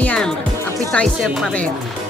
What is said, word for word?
Yan, appetizer pa rin.